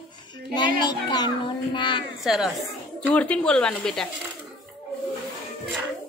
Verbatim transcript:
સરસ જોરથી બોલવાનું બેટા.